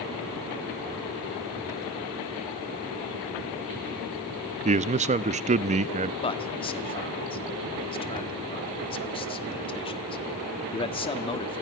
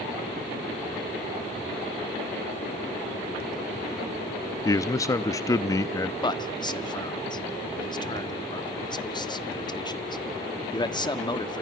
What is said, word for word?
He has misunderstood me and... But, said Fairmont, his turn remarking his host's meditations, you had some motive for